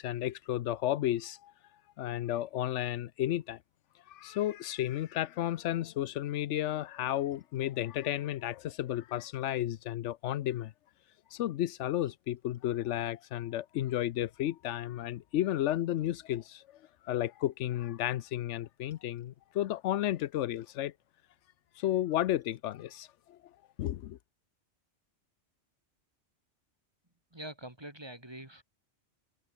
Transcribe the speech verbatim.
and explore the hobbies and uh, online anytime. So streaming platforms and social media have made the entertainment accessible, personalized, and uh, on demand. So this allows people to relax and uh, enjoy their free time and even learn the new skills uh, like cooking, dancing, and painting through the online tutorials, right? So what do you think on this? Yeah, completely agree.